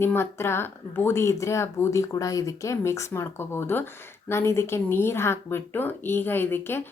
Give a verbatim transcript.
ನಿಮ್ಮ ಹತ್ರ ಬೂದಿ ಇದ್ದರೆ ಆ ಬೂದಿ ಕೂಡ ಇದಕ್ಕೆ ಮಿಕ್ಸ್ ಮಾಡ್ಕೋಬೋದು. ನಾನು ಇದಕ್ಕೆ ನೀರು ಹಾಕಿಬಿಟ್ಟು ಈಗ ಇದಕ್ಕೆ